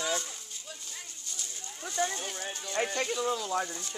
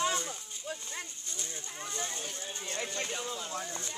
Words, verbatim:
Hey, take it a little wider.